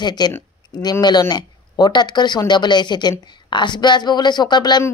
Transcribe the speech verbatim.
দিন মেলনে হঠাৎ করে সন্ধ্যাবেলা এসেছেন। আসবে আসবে বলে সকালবেলা আমি